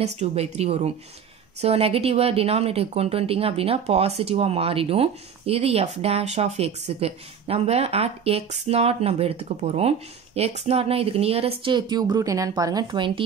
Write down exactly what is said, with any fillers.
minus two by three வரும். So negative denominator கொண்டு வந்துட்டீங்க அப்படின்னா பாசிட்டிவா மாறிடும். இது f dash of x க்கு நம்ம at x naught நம்ம எடுத்துக்க போறோம். x naught னா இதுக்கு நியரஸ்ட் கியூப் ரூட் என்னன்னு பாருங்க twenty